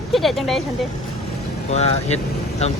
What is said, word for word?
คิดได้จังได๋ซั่นเด้ว่าเฮ็ดทำ